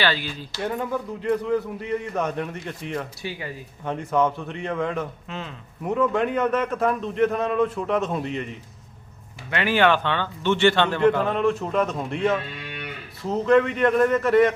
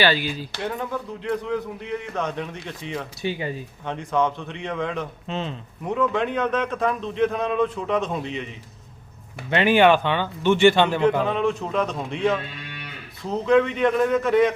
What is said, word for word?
ਆ ਗਈ ਜੀ। ਤਿੰਨ ਨੰਬਰ ਦੂਜੇ ਸੂਏ ਸੁੰਦੀ ਹੈ ਜੀ, ਦਸ ਦਿਨ ਦੀ ਕੱਚੀ ਆ। ਠੀਕ ਹੈ ਜੀ। ਹਾਂਜੀ ਸਾਫ ਸੁਥਰੀ ਆ ਵੈੜ। ਹੂੰ ਮੂਹਰੋਂ ਬਹਿਣੀ ਵਾਲਾ ਦਾ ਇੱਕ ਥਣ ਦੂਜੇ ਥਣਾਂ ਨਾਲੋਂ ਛੋਟਾ ਦਿਖਾਉਂਦੀ ਹੈ ਜੀ। ਬਹਿਣੀ ਵਾਲਾ ਥਣ ਦੂਜੇ ਥਣ ਦੇ ਮੁਕਾਬਲੇ ਥਣਾਂ ਨਾਲੋਂ ਛੋਟਾ ਦਿਖਾਉਂਦੀ ਆ। ਸੂਕੇ ਵੀ ਜੇ ਅਗਲੇ ਦੇ ਘਰੇ